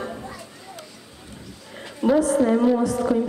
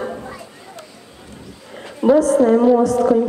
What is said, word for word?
Власне, мост